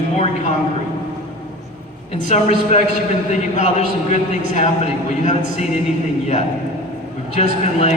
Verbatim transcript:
more concrete. In some respects, you've been thinking, wow, there's some good things happening. Well, you haven't seen anything yet. We've just been laying